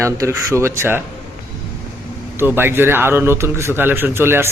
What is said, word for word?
আন্তরিক শুভেচ্ছা। তো বাইক জোনে আরো নতুন কিছু কালেকশন চলে আসছে।